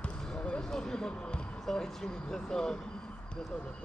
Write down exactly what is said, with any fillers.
Ça va être humide, ça va.